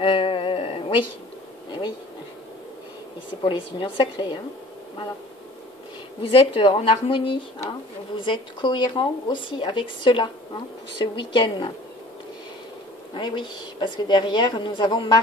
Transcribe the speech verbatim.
Euh, oui, oui. Et c'est pour les unions sacrées, hein. Voilà. Vous êtes en harmonie, hein. Vous êtes cohérent aussi avec cela, hein, pour ce week-end. Oui, oui, parce que derrière, nous avons Marie.